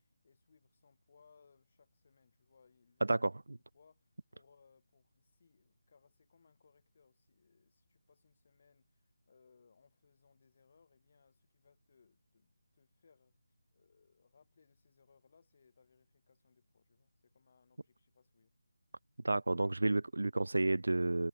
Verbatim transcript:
et suivre son poids chaque semaine, tu vois. Il Ah, prend d'accord. du poids pour, euh, pour si, car c'est comme un correcteur. Si, si tu passes une semaine euh, en faisant des erreurs, eh bien, ce qui va te, te, te faire euh, rappeler de ces erreurs-là, c'est ta vérification du poids, tu vois. C'est comme un objectif à suivre. D'accord. Donc, je vais lui, lui conseiller de